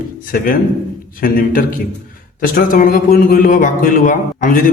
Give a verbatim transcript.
Seven centimetre cube. তো সেটা তোমালোকে পূরণ করে লবা, ভাগ করে লবা। আমি যদি